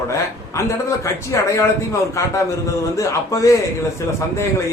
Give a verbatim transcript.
அந்த இடத்துல கட்சி அடையாளத்தையும் அவர் காட்டாம இருந்தது வந்து அப்பவே சில சந்தேகங்களை